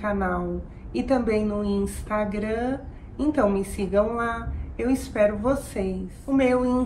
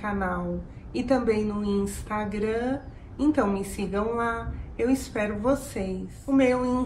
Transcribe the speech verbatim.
canal e também no Instagram, então me sigam lá, eu espero vocês. O meu